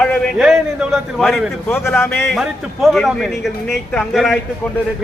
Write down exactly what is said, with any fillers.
ஏன் இந்த உலகத்தில் மரித்து போகலாமே மரித்து போகலாமே நீங்கள் நினைத்து அங்கலாய்த்துக் கொண்டிருக்கிறீர்கள்.